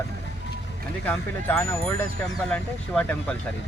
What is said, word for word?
అందుకే హంపీలో చాలా oldest temple అంటే శివ టెంపుల్ సార్ ఇది.